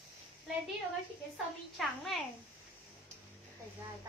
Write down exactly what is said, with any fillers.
Lên đi rồi các chị, cái sơ mi trắng này. Phải dài